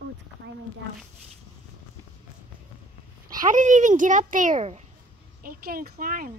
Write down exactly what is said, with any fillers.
Oh, it's climbing down. How did it even get up there? It can climb.